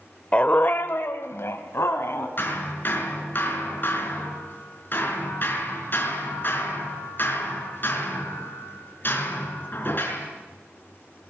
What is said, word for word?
(no speech)